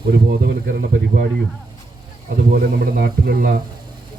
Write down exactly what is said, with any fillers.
ഒരു ബോധവൽക്കരണ പരിപാടിയും അതുപോലെ നമ്മുടെ നാട്ടിലുള്ള